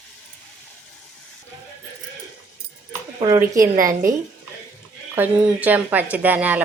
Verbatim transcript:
ఇప్పుడు ఉడికిందండి. కొంచెం పచ్చి ధనియాల